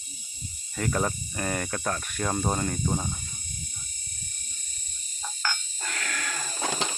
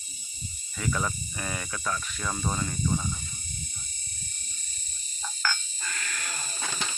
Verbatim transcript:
hei kalat katar siam don ani tuna